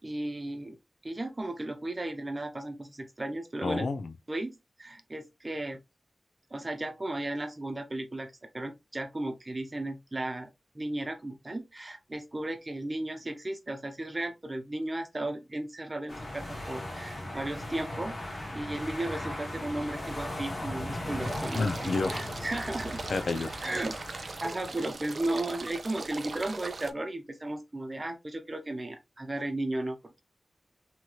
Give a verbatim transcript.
y y ya como que lo cuida y de la nada pasan cosas extrañas, pero bueno, el Oh. twist es que, o sea, ya como ya en la segunda película que sacaron, ya como que dicen la niñera como tal, descubre que el niño sí existe, o sea, sí es real, pero el niño ha estado encerrado en su casa por varios tiempos y el niño resulta ser un hombre así guapísimo, musculoso y Dios, qué bello. ajá, pero pues no, ahí como que le quitaron todo el terror y empezamos como de, ah, pues yo quiero que me agarre el niño, ¿no? Porque